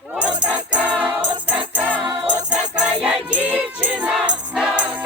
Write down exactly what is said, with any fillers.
Отака, отака, отака я дівчина.